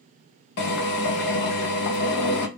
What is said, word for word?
(no speech)